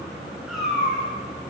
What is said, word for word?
(no speech)